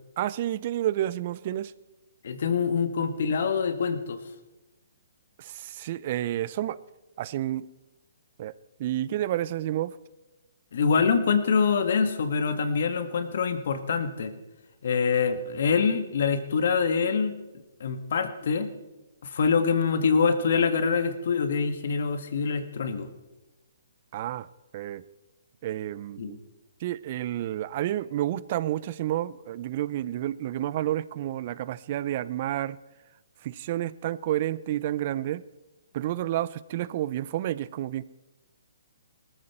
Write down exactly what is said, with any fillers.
Ah, sí, ¿qué libro de Asimov tienes? Este es un, un compilado de cuentos. Sí, eh, son Asim... eh, ¿Y qué te parece Asimov? Igual lo encuentro denso, pero también lo encuentro importante. Eh, él, la lectura de él, en parte, fue lo que me motivó a estudiar la carrera que estudio, que es ingeniero civil electrónico. Ah, eh, em, Sí. sí, el, a mí me gusta mucho Asimov. eh, Yo creo que yo lo que más valoro es como la capacidad de armar ficciones tan coherentes y tan grandes, pero por otro lado su estilo es como bien fome, que es como bien